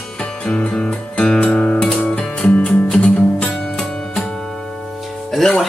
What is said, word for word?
And then what